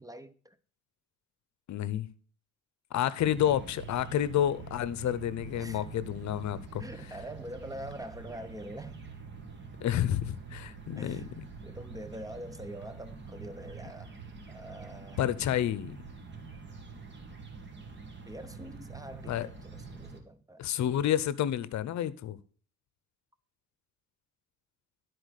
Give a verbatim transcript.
Light. नहीं। आखिरी दो ऑप्शन, आखिरी दो आंसर देने के मौके दूंगा मैं आपको। अरे मुझे तो लगा रैपिड फायर खेलेगा। नहीं नहीं। ये तुम दे दो यार, जब सही होगा तब खुद ही पता चल जाएगा। अह, परछाई। यार सूर्य से, हाँ ठीक है, चलो सूर्य से बनता है। सूर्य से तो मिलता है ना भाई तू।